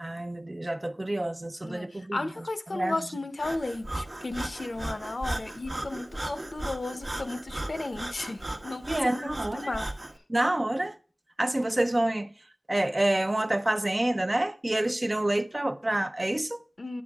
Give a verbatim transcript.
Ai, meu Deus, já tô curiosa, sou doida É. por A única coisa que eu não gosto muito é o leite, porque eles tiram lá na hora e fica muito gorduroso, fica muito diferente. Não É, consigo me na hora? acostumar. Na hora? Assim, vocês vão em é é um hotel fazenda, né, e eles tiram o leite pra pra é isso? Hum.